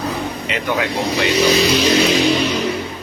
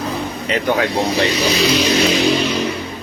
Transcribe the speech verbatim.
Eto kay Bombay to.